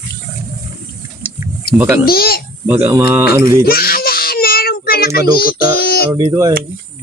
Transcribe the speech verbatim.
Baka, baka ma ano dito? Meron pala kami. Ano dito ay?